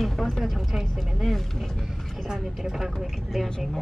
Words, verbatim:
버스가 정차했으면은 네, 기사님들을 발급을 내야 되고